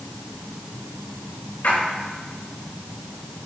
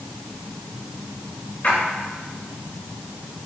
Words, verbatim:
(no speech)